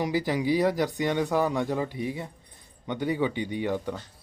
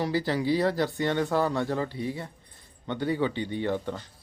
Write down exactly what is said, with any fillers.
ਵੀ ਚੰਗੀ ਆ, ਜਰਸੀਆਂ ਦੇ ਹਿਸਾਬ ਨਾਲ ਚਲੋ ਠੀਕ ਹੈ। ਮੱਧਰੀ ਕੋਟੀ ਦੀ ਆ ਉਸ ਤਰ੍ਹਾਂ।